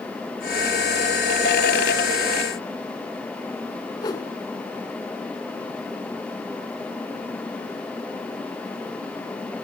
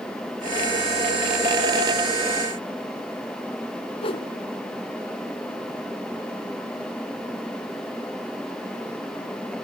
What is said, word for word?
(no speech)